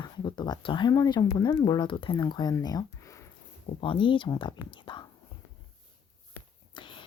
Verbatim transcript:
이것도 맞죠? 할머니 정보는 몰라도 되는 거였네요. 오 번이 정답입니다.